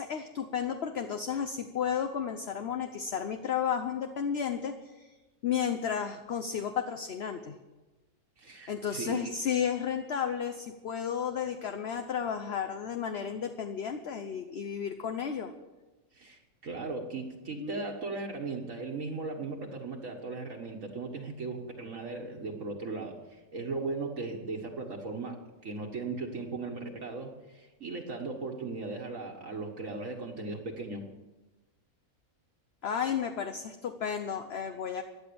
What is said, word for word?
estupendo porque entonces así puedo comenzar a monetizar mi trabajo independiente mientras consigo patrocinantes. Entonces, sí. sí es rentable, sí puedo dedicarme a trabajar de manera independiente y, y vivir con ello. Claro, Kik, Kik te da todas las herramientas, él mismo, la misma plataforma te da todas las herramientas, tú no tienes que buscar nada de, de por otro lado. Es lo bueno que de esa plataforma que no tiene mucho tiempo en el mercado y le está dando oportunidades a, la, a los creadores de contenidos pequeños. Ay, me parece estupendo. Eh, voy a